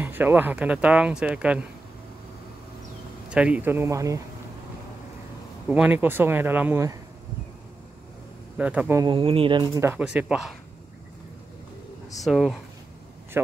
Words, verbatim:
InsyaAllah akan datang saya akan cari tuan rumah ni. Rumah ni kosong eh, dah lama eh. Dah tak penghuni dan dah bersepah. So